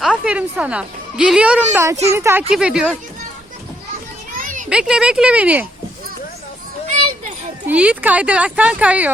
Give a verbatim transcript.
Aferin sana. Geliyorum ben. Seni takip ediyorum. Bekle bekle beni. Yiğit kaydıraktan kayıyor.